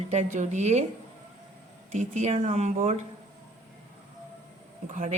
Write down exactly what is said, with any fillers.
এটা জড়িয়ে তৃতীয় নম্বর ঘরে